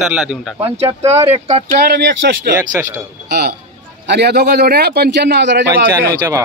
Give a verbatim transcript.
पंच्याहत्तर ला देऊन टाक. पंच्याहत्तर, एकाहत्तर आणि एकसष्ट एकसष्ट. हा आणि या दोघा जोड्या पंच्याण्णव हजाराच्या पंच्याण्णवच्या भाव.